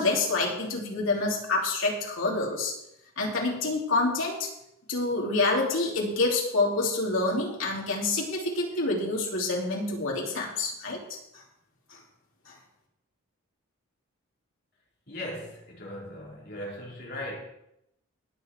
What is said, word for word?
less likely to view them as abstract hurdles. And connecting content to reality, it gives purpose to learning and can significantly reduce resentment toward exams, right? Yes, it was. Uh, you're absolutely right.